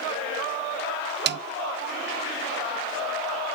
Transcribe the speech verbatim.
(no speech)